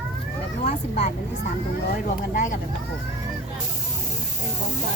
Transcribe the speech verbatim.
แบบนู้นสิบบาทเป็นที่สามถุงร้อยรวมกันได้กับแบบกระปุกเป็นของ